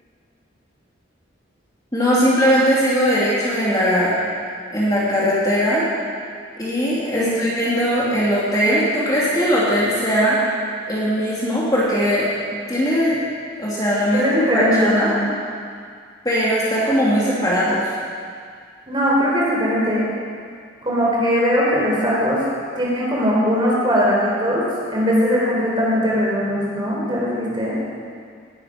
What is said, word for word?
No, simplemente sigo derecho en la, en la carretera y estoy viendo el hotel. ¿Tú crees que el hotel sea el mismo? Porque tiene, o sea, la misma fachada, pero está como muy separados. No, creo que es diferente. Como que veo que los sacos tienen como unos cuadraditos en vez de ser completamente redondos, ¿no? ¿Te lo viste?